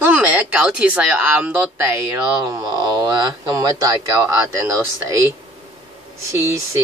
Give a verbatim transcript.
都唔係一九鐵細又壓咁多地咯，好唔好啊？咁鬼大嚿壓定到死，黐線。